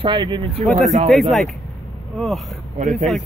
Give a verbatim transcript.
Try to give me two hundred dollars. What does it taste like? Oh, what it tastes like?